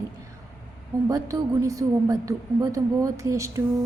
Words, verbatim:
ಒಂಬತ್ತು ಗುಣಿಸು ಒಂಬತ್ತು. ಒಂಬತ್ತು ಒಂಬತ್ತು ಎಷ್ಟು?